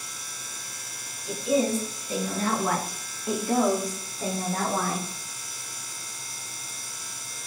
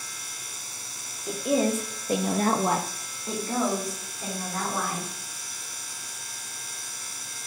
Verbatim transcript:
It is, they know not what. It goes, they know not why.